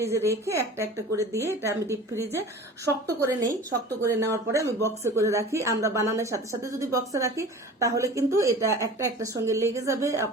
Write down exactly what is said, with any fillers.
ফ্রিজে রেখে একটা একটা করে দিয়ে এটা আমি ডিপ ফ্রিজে শক্ত করে নেই। শক্ত করে নেওয়ার পরে আমি বক্সে করে রাখি। আমরা বানানোর সাথে সাথে যদি বক্সে রাখি তাহলে কিন্তু এটা একটা একটার সঙ্গে লেগে যাবে।